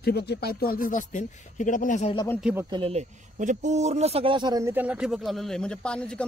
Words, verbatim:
ठिबकचे pipe तुम्हाला दिसत असतील. इकडे पण ह्या साईडला पण ठिबक केलेलं आहे. म्हणजे पूर्ण सगळ्या सरांनी त्यांना ठिबक लावलेलं आहे. म्हणजे पाण्याची